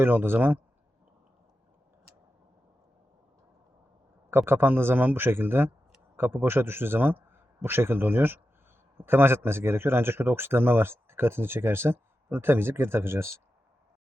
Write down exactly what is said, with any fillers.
Böyle olduğu zaman kapı kapandığı zaman bu şekilde, kapı boşa düştüğü zaman bu şekilde oluyor. Temas etmesi gerekiyor. Ancak şurada oksitlenme var. Dikkatinizi çekerse. Bunu temizleyip geri takacağız.